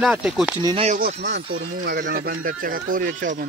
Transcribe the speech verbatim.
Latte cucinina io cos man por mu aga na bandar chaga kori ekso